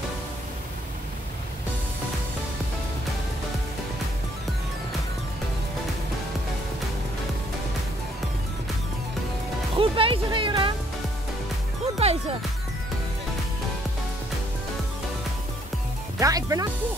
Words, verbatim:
Goed bezig, heren. Goed bezig. Ja, ik ben aan het volgen.